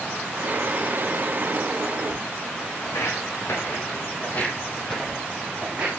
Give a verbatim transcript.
(no speech)